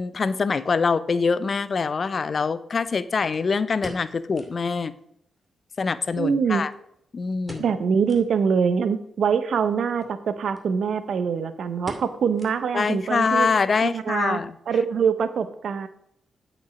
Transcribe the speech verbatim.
ทันสมัยกว่าเราไปเยอะมากแล้วอะค่ะ แล้วค่าใช้จ่ายในเรื่องการเดินทางคือถูกมาก สนับสนุนอืม ค่ะ อืม แบบนี้ดีจังเลย งั้นไว้คราวหน้าตั๊กจะพาคุณแม่ไปเลยแล้วกันเนาะ ขอบคุณมากเลยไดอะ้คุณคเปิ้่ะ ลที่ได้คมา่ะ รีวิวประสบการณ์